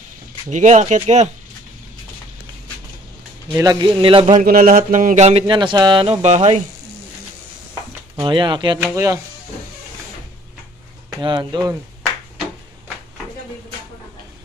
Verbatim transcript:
Sige ka, akyat ka. Nilag nilabhan ko na lahat ng gamit niya nasa ano, bahay. Ah, yan, akyat lang kuya. Yan, doon.